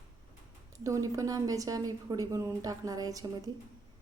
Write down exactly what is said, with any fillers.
दोन्ही पण आंब्याच्या मी फोडी बनवून टाकणार आहे याच्यामध्ये.